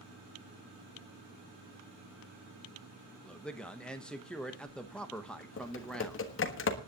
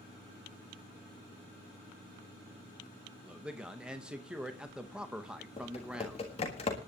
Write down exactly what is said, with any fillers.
Load the gun and secure it at the proper height from the ground.